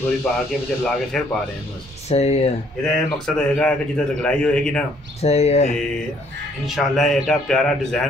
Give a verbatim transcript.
गोली पा के विच ला के फिर पा रहे हैं बस। सही है। ਇਹਦਾ ਮਕਸਦ ਹੋਏਗਾ ਕਿ ਜਦੋਂ ਲੜਾਈ ਹੋਏਗੀ ਨਾ ਸਹੀ ਹੈ ਤੇ इंशाल्लाह एडा प्यारा डिजाइन